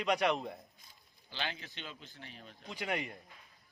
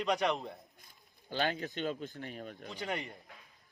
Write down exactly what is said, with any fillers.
बचा हुआ है। पलायन के सिवा कुछ नहीं है बचा, कुछ नहीं है।